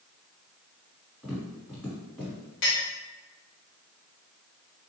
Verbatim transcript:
(no speech)